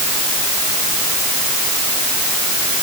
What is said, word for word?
(no speech)